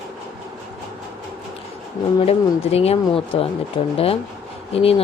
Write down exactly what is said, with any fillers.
നമ്മുടെ മുന്തിരിങ്ങ മൂത്ത് വന്നിട്ടുണ്ട്. ഇനി